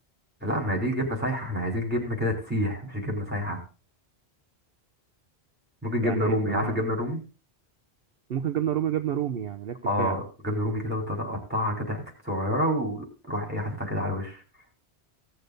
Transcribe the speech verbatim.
لا، ما هي دي جبنة سايحة، احنا عايزين جبنة كده تسيح مش جبنة سايحة. ممكن جبنة يعني رومي، عارف الجبنة الرومي؟ ممكن جبنه رومي، جبنه رومي يعني اللي هي بتتباع. اه، جبنة رومي كده وتقطعها كده حتت صغيرة وتروح ايه حاططها كده على الوش.